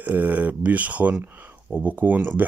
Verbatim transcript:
بيسخن وبكون